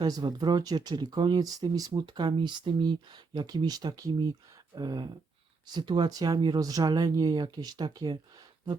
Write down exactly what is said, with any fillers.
to jest w odwrocie, czyli koniec z tymi smutkami, z tymi jakimiś takimi e, sytuacjami, rozżalenie jakieś takie. No,